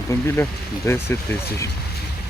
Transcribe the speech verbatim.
автомобіля десять тисяч.